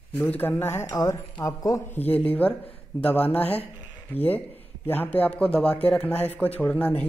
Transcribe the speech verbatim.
Loose करना है और आपको ये लीवर दबाना है। ये यहाँ पे आपको दबा के रखना है, इसको छोड़ना नहीं।